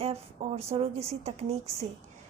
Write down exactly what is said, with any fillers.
F और surrogacy तकनीक से